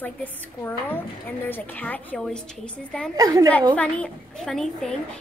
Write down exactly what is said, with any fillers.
like this squirrel and there's a cat. He always chases them. Oh, no. But funny, funny thing